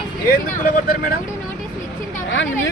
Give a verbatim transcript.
ఎందుకు కొడతారు మేడం?